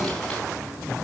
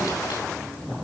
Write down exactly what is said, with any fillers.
(no speech)